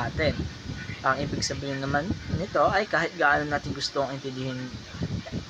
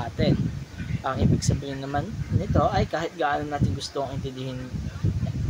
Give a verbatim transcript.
natin. Ang ibig sabihin naman nito ay kahit gaano natin gusto ang intindihin